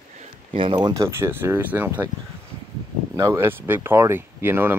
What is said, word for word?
You know, no one took shit serious. They don't take notice. It's a big party. You know what I mean?